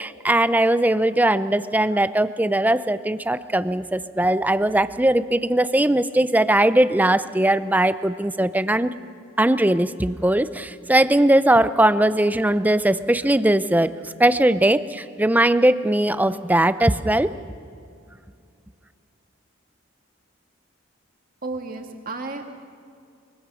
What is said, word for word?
And I was able to understand that okay, there are certain shortcomings as well. I was actually repeating the same mistakes that I did last year by putting certain un- unrealistic goals. So I think this our conversation on this, especially this uh, special day, reminded me of that as well. Oh yes, I